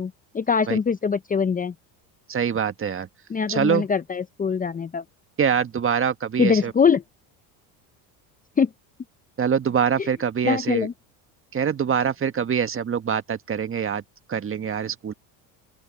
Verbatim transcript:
ये काश हम वही फिर से बच्चे बन जाएं। सही बात है यार। मेरा तो चलो मन करता है स्कूल जाने का। क्या यार, दोबारा कभी किधर ऐसे, स्कूल? चलो दोबारा फिर कभी क्या ऐसे, चलो। कह रहे दोबारा फिर कभी ऐसे हम लोग बात बात करेंगे, याद कर लेंगे यार स्कूल।